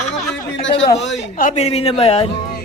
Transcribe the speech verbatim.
Ano, Pilipina siya, boy. Ah, Pilipina ba yan?